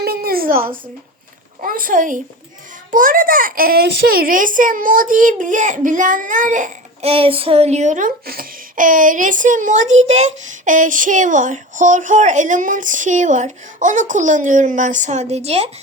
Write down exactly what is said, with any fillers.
Bilmeniz lazım. Onu söyleyeyim. Bu arada e, şey R S Modi'yi bile, bilenler e, söylüyorum. E, R S Modi'de e, şey var. Horror Element şeyi var. Onu kullanıyorum ben sadece.